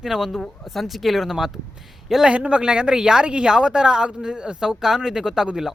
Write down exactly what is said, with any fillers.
ಇವತ್ತಿನ ಒಂದು ಸಂಚಿಕೆಯಲ್ಲಿರುವಂಥ ಮಾತು ಎಲ್ಲ ಹೆಣ್ಣು ಮಕ್ಕಳಿಗೆ ಅಂದರೆ ಯಾರಿಗೆ ಯಾವ ಥರ ಆಗುತ್ತದೆ ಸೌ ಕಾನೂನು ಇದೆ ಗೊತ್ತಾಗೋದಿಲ್ಲ.